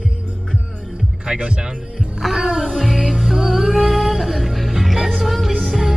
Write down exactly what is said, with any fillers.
Kygo sound. I'll wait forever. That's what we said.